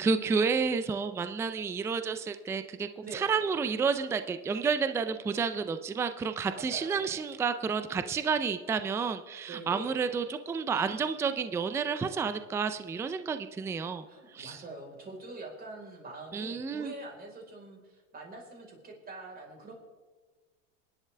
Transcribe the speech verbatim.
그 교회에서 만남이 이루어졌을 때 그게 꼭 네. 사랑으로 이루어진다, 이렇게 연결된다는 보장은 없지만 그런 같은 신앙심과 그런 가치관이 있다면 네. 아무래도 조금 더 안정적인 연애를 하지 않을까 지금 이런 생각이 드네요. 맞아요. 저도 약간 마음이 음. '교회 안에서 좀 만났으면 좋겠다.'라는 그런